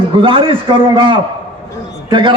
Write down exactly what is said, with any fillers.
गुजारिश करूंगा कि अगर